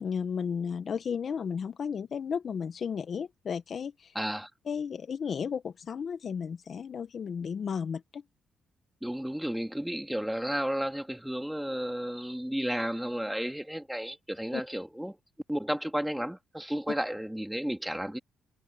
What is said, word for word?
Nh mình, à, đôi khi nếu mà mình hổng có những cái lúc mà mình suy nghĩ về cái À. cái ý nghĩa của cuộc sống á, thì mình sẽ đôi khi mình bị mờ mịt á. Đúng, đúng, kiểu, mình cứ bị, kiểu là, lao lao theo cái hướng, ơ, đi làm xong là ấy hết hết ngày ấy, kiểu, thành Ừm. ra, kiểu, ố, một năm trôi qua nhanh lắm, xong cũng quay lại, ờ, nhìn thấy mình chả làm gì.